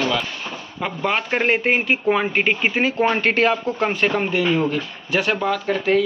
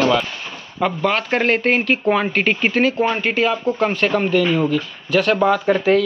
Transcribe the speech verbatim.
अब बात कर लेते हैं इनकी क्वांटिटी, कितनी क्वांटिटी आपको कम से कम देनी होगी। जैसे बात करते हैं